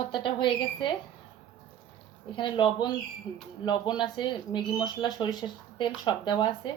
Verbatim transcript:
ভর্তাটা হয়ে গেছে। এখানে লবণ লবণ আছে, ম্যাগি মশলা, সরিষার তেল সব দেওয়া আছে।